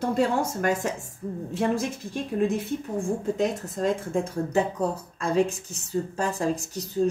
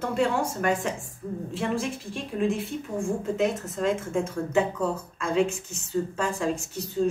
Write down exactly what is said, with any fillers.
Tempérance, bah, ça vient nous expliquer que le défi pour vous, peut-être, ça va être d'être d'accord avec ce qui se passe, avec ce qui se